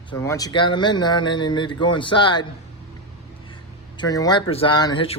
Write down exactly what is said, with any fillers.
So once you got them in there, and then you need to go inside, turn your wipers on and hit your